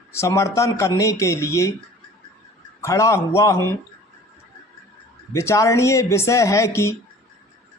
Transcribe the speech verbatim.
समर्थन करने के लिए खड़ा हुआ हूँ। विचारणीय विषय है कि